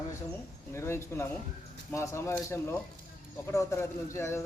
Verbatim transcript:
సమావేశము నిర్వహించుకున్నాము. మా సమావేశంలో ఒకటవ తరగతి నుంచి ఐదవ